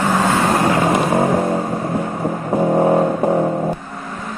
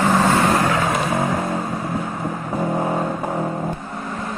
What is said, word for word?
(no speech)